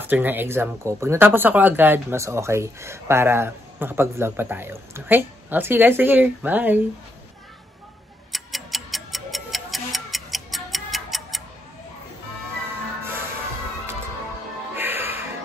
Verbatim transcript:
after ng exam ko. Pag natapos ako agad, mas okay para makapag-vlog pa tayo. Okay? I'll see you guys later. Bye!